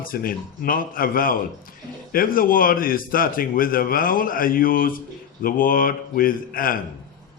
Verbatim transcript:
consonant, not a vowel. If the word is starting with a vowel, I use the word with an.